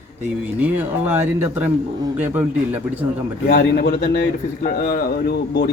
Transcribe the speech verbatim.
ഇനിയുള്ള ആര്യൻ്റെ അത്രയും കേപ്പബിലിറ്റി ഇല്ല, പിടിച്ചു നിൽക്കാൻ പറ്റും. ആര്യനെ പോലെ തന്നെ ഒരു ഫിസിക്കൽ ഒരു ബോഡി